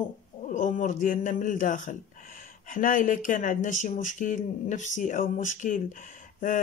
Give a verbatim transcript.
الامور ديالنا من الداخل. حنا الا كان عندنا شي مشكل نفسي او مشكل